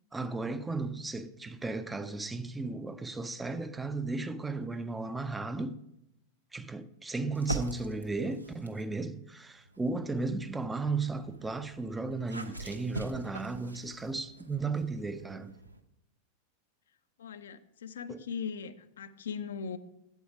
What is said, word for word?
Agora, e quando você, tipo, pega casos assim que o- a pessoa sai da casa, deixa o, ca- o animal amarrado, tipo, sem condição de sobreviver, pra morrer mesmo, ou até mesmo, tipo, amarra num saco plástico, joga na linha do trem, joga na água, esses casos não dá pra entender, cara. Olha, você sabe que aqui no